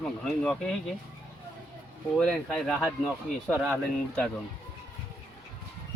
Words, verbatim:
ઘણી નોકરી છે ઓલે ખાલી રાહત નોકરી સો રાહ લઈને ઉડતા હતો.